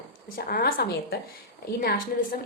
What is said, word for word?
പക്ഷെ ആ സമയത്ത് ഈ നാഷണലിസം